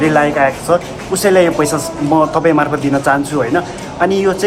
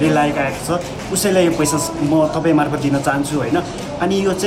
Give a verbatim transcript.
लागेको छ उसैलाई यो पैसा म तपाईँ मार्फत दिन चाहन्छु होइन। अनि यो चाहिँ